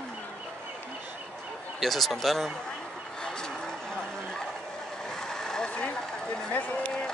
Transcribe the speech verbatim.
¿Ya se descontaron?